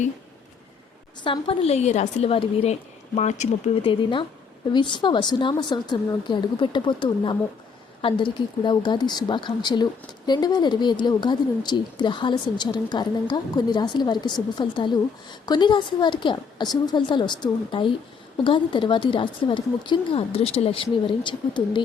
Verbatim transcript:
సంపన్నులయ్యే రాశుల వారి వీరే. మార్చి ముప్పైవ తేదీన విశ్వ వసునామ సంవత్సరంలోకి అడుగుపెట్టబోతూ ఉన్నాము. అందరికీ కూడా ఉగాది శుభాకాంక్షలు. రెండు వేల ఇరవై ఐదులో ఉగాది నుంచి గ్రహాల సంచారం కారణంగా కొన్ని రాశుల వారికి శుభ ఫలితాలు, కొన్ని రాశుల వారికి అశుభ ఫలితాలు వస్తూ ఉంటాయి. ఉగాది తర్వాత ఈ రాశుల వారికి ముఖ్యంగా అదృష్ట లక్ష్మి వరించబోతుంది.